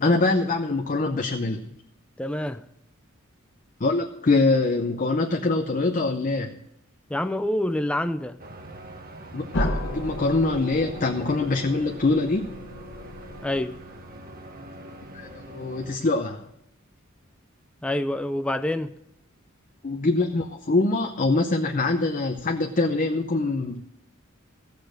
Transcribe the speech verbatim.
انا بقى اللي بعمل المكرونه البشاميل. تمام. اقول لك آه، مكوناتها كده وطريقتها ولا ايه؟ يا عم قول اللي عندك. تجيب مكرونه اللي هي بتاع المكرونه البشاميل الطويله دي، ايوه. وتسلقها. ايوه وبعدين؟ وتجيب لحمه مفرومه، او مثلا احنا عندنا الحاجه بتعمل ايه، ممكن